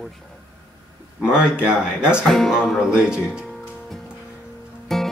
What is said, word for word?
My God, that's how you honor a legend.